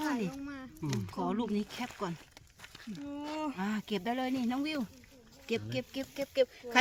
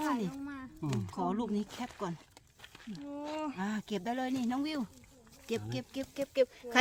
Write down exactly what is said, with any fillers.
นี่ขอรูปนี้แคปก่อนอ่าเก็บได้เลยนี่น้องวิวเก็บเก็บเก็บเก็บเก็บ